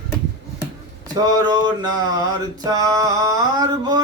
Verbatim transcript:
ছড়নার ছাড়ব